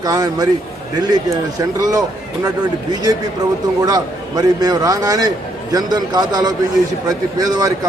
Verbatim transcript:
మరి ఢిల్లీ సెంట్రల్లో ఉన్నటువంటి బీజేపీ ప్రభుత్వం కూడా మరి మేము రాగానే జన్ధన్ ఖాతాలో పే చేసి ప్రతి పేదవారి